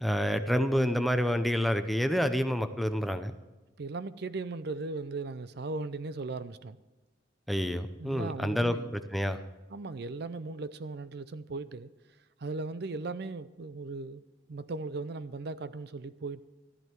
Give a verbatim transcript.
அ ட்ரம்பு இந்த மாரி வண்டிகள்லாம் இருக்கு. எது அதிகமா மக்கள் விரும்புறாங்க? இப்ப எல்லாமே கேடிஎம்ன்றது வந்து நாங்க சாவு வண்டின்னே சொல்ல ஆரம்பிச்சுட்டோம். ஐயய்யோ! ஏன்னா ம். அந்த வந்து அளவுக்கு பிரச்சனையா? ஆமாங்க. எல்லாமே மூணு லட்சம் ரெண்டு லட்சம்னு போயிட்டு, அதில வந்து எல்லாமே ஒரு மத்தவங்களுக்கு வந்து நம்ம பந்தா காட்டணும்னு சொல்லி போய்